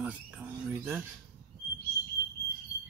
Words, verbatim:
Let's go read this.